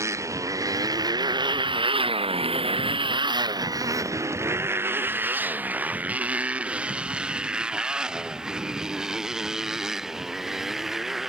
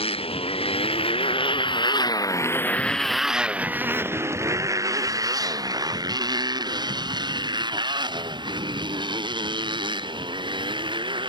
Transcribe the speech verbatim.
(no speech)